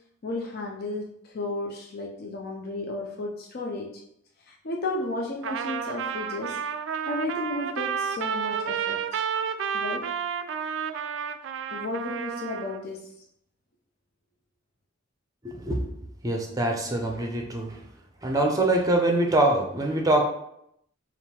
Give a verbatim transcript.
will handle chores like laundry or food storage. Without washing machines or fridges, everything will take so much effort, right? What would you say about this? Yes, that's uh, completely true. And also, like uh, when we talk, when we talk